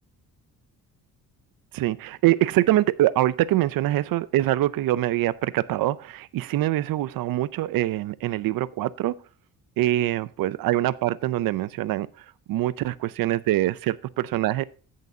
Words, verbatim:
Sí, e- exactamente. eh, Ahorita que mencionas eso, es algo que yo me había percatado y sí me hubiese gustado mucho en, en el libro cuatro. Eh, pues hay una parte en donde mencionan muchas cuestiones de ciertos personajes.